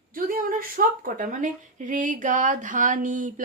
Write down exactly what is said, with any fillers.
যদি আমরা সব কটা মানে রে গা ধা নি